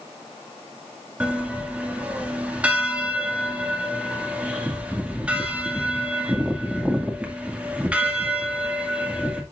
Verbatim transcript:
(no speech)